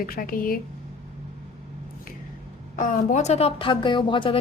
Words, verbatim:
दिख रहा है कि ये आ, बहुत ज़्यादा आप थक गए हो, बहुत ज़्यादा